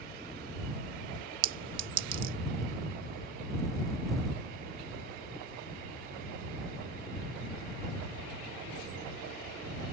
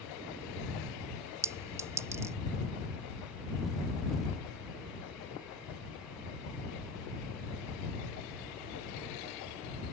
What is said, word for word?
(no speech)